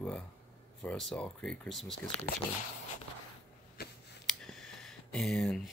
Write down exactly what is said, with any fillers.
uh, for us to all create Christmas gifts for each other. And